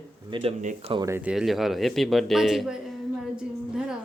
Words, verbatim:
Madam ને એક ખવડાવી દે એટલે હાલો હેપી બર્થડે.